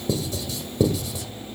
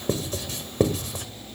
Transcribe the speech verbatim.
(no speech)